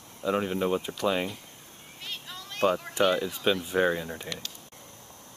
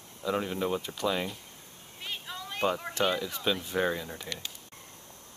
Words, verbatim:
I don't even know what they're playing, but uh, it's been very entertaining.